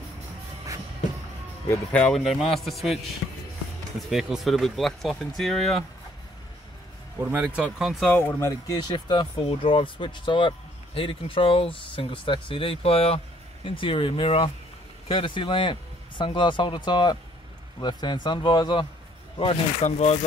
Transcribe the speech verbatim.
We have the power window master switch. This vehicle is fitted with black cloth interior. Automatic type console, automatic gear shifter, four-wheel drive switch type, heated controls, single stack C D player, interior mirror, courtesy lamp, sunglass holder type, left hand sun visor, right hand sun visor.